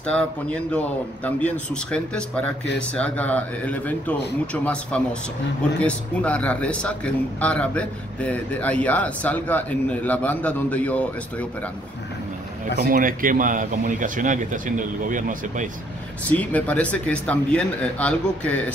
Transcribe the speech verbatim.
Está poniendo también sus gentes para que se haga el evento mucho más famoso, uh-huh. porque es una rareza que un árabe de, de allá salga en la banda donde yo estoy operando. Uh-huh. Es como un esquema comunicacional que está haciendo el gobierno de ese país. Sí, me parece que es también eh, algo que